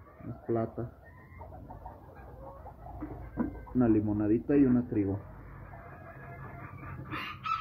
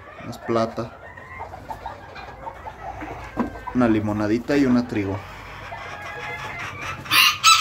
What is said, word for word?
más plata, una limonadita y una trigo.